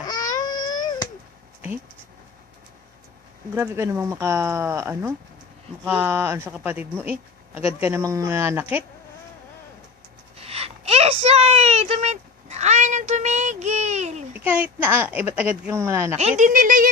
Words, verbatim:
Eh? Grabe ka namang maka, ano? Maka, ano sa kapatid mo eh. Agad ka namang nanakit. Eh, say! Tumit... Ay, nang tumigil. Eh, kahit na, eh, ba't agad kang mananakit? Eh, hindi nila